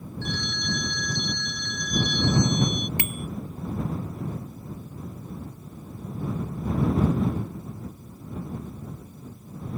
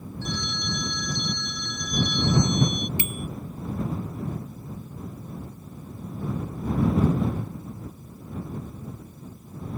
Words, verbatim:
(no speech)